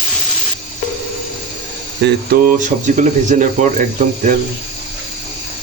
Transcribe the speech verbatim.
তো সবজিগুলো ভেজে নেওয়ার পর একদম তেল